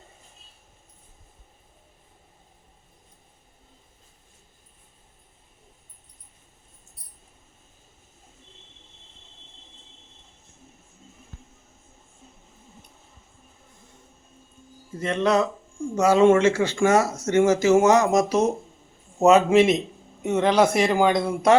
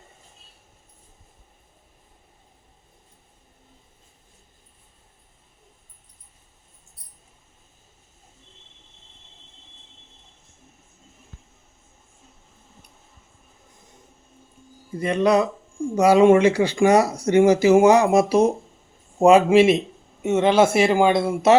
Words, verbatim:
ಇದೆಲ್ಲ ಬಾಲಮುರಳಿ ಕೃಷ್ಣ, ಶ್ರೀಮತಿ ಉಮಾ ಮತ್ತು ವಾಗ್ಮಿನಿ ಇವರೆಲ್ಲ ಸೇರಿ ಮಾಡಿದಂಥ